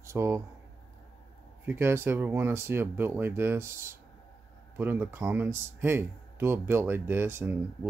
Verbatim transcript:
So if you guys ever want to see a build like this, put in the comments, hey, do a build like this, and we'll